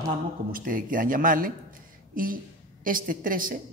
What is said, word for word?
como ustedes quieran llamarle, y este trece